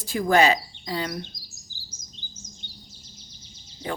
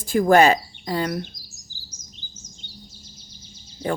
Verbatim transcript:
too wet. Um, it'll